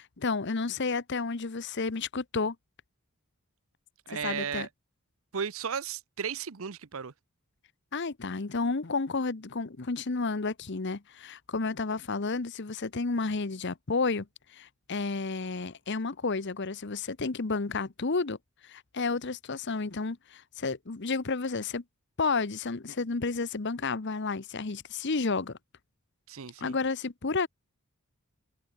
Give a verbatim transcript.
Então, eu não sei até onde você me escutou. Você sabe É, até. foi só as três segundos que parou. Ai, tá. Então, concordo, con- continuando aqui, né? Como eu estava falando, se você tem uma rede de apoio, é, é uma coisa. Agora, se você tem que bancar tudo, é outra situação. Então, cê- digo pra você, você pode, você não você não precisa se bancar, vai lá e se arrisca, se joga. Sim, sim. Agora, se por